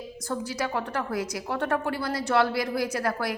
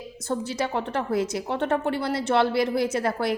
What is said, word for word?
সবজিটা কতটা হয়েছে, কতটা পরিমাণে জল বের হয়েছে দেখো